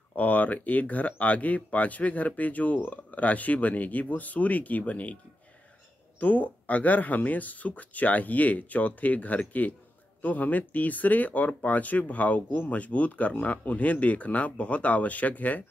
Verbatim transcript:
और एक घर आगे पांचवें घर पे जो राशि बनेगी वो सूर्य की बनेगी। तो अगर हमें सुख चाहिए चौथे घर के, तो हमें तीसरे और पांचवें भाव को मजबूत करना, उन्हें देखना बहुत आवश्यक है।